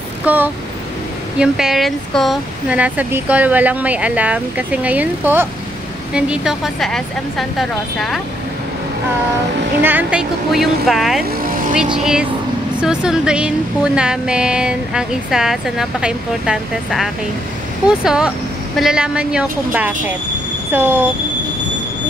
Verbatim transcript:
ko, yung parents ko na nasa Bicol, walang may alam. Kasi ngayon po, nandito ako sa S M Santa Rosa. Um, inaantay ko po yung van, which is susunduin po namin ang isa sa napaka-importante sa aking puso. Malalaman nyo kung bakit. So,